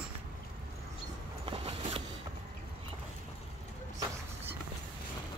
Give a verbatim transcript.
(no speech)